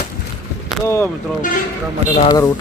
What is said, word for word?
તો મિત્રો ઉતરા માટે આ રૂટ